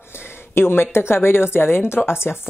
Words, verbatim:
y humecta el cabello desde adentro hacia afuera.